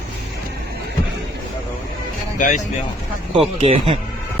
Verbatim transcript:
Guys, oke.